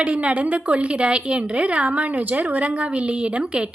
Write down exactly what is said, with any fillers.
அப்படி நடந்து கொள்கிறாய் என்று ராமானுஜர் உறங்காவில்லியிடம் கேட்டார்.